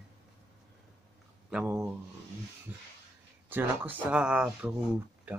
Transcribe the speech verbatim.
Abbiamo... c'è una cosa brutta.